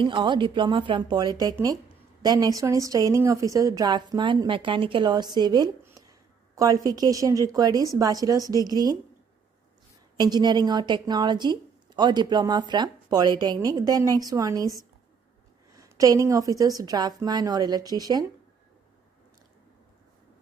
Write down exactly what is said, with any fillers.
or diploma from Polytechnic. Then next one is training officer, draftsman, mechanical or civil. Qualification required is bachelor's degree in engineering or technology or diploma from Polytechnic. Then next one is training officers, draftsman or electrician.